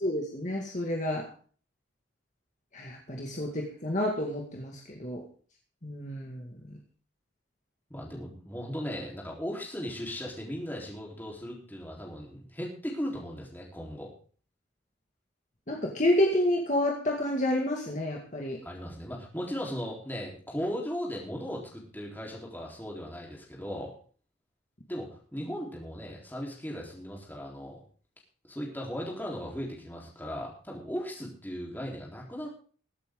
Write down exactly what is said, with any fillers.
そうですね、それが、いや、やっぱ理想的かなと思ってますけど。うーん。まあでも、もう本当ね、なんかオフィスに出社してみんなで仕事をするっていうのは多分減ってくると思うんですね、今後。なんか急激に変わった感じありますね、やっぱり。ありますね。まあもちろんそのね、工場で物を作ってる会社とかはそうではないですけど、でも日本ってもうね、サービス経済進んでますから、あの、そういったホワイトカラーのが増えてきてますから、多分オフィスっていう概念がなくなっ